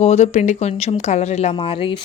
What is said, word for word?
గోధుమ పిండి కొంచెం కలర్ ఇలా మారి